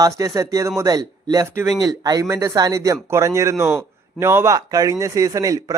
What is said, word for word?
Blasters എത്തിയത് മുതൽ left വിങ്ങിൽ ഐമന്റെ സാന്നിധ്യം കുറഞ്ഞിരുന്നു. നോവ കഴിഞ്ഞ സീസണിൽ